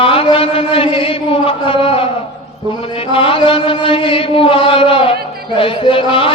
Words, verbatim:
आंगन नहीं बुहारा, तुमने आंगन नहीं बुहारा, कैसे